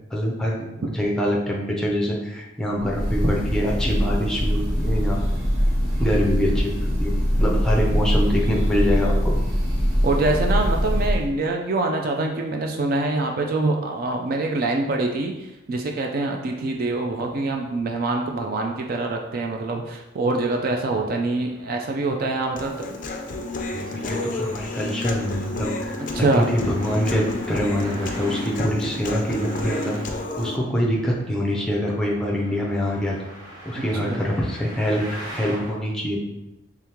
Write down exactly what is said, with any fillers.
कल अ, चाहिए था अलग टेम्परेचर जैसे यहाँ बर्फ़ भी पड़ती है, अच्छी बारिश भी होती है यहाँ, गर्मी भी अच्छी होती है, मतलब हर एक मौसम देखने को मिल जाएगा आपको। और जैसे ना मतलब मैं इंडिया क्यों आना चाहता हूँ कि मैंने सुना है यहाँ पे जो अ, मैंने एक लाइन पढ़ी थी, जिसे कहते हैं अतिथि देवो भव, कि यहाँ मेहमान को भगवान की तरह रखते हैं मतलब। और जगह तो ऐसा होता नहीं, ऐसा भी होता है यहाँ मतलब। ये तो हमारे कल्चर में मतलब अच्छा। अतिथि भगवान के तरह माना जाता है, उसकी पूरी सेवा की जाती है, मतलब उसको कोई दिक्कत नहीं होनी चाहिए अगर वो एक बार इंडिया में आ गया तो उसकी हर अच्छा। तरफ से हेल्प हेल्प होनी चाहिए।